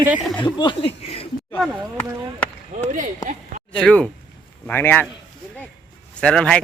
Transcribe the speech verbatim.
शुरू भागने यार सर भाई